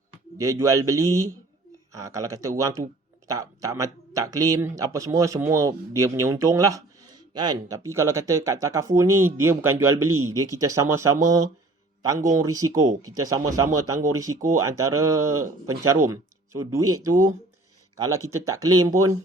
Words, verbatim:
Dia jual beli, ha, kalau kata orang tu tak tak tak claim apa semua, semua dia punya untung lah kan. Tapi kalau kata kad takaful ni, dia bukan jual beli, dia kita sama-sama tanggung risiko. Kita sama-sama tanggung risiko antara pencarum. So duit tu kalau kita tak claim pun